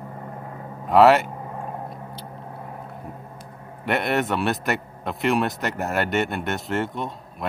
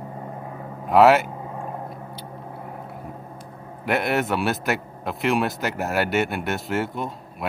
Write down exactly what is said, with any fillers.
Alright. There is a mistake, a few mistakes that I did in this vehicle.